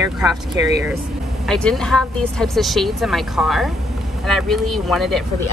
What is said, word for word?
aircraft carriers. I didn't have these types of shades in my car, and I really wanted it for the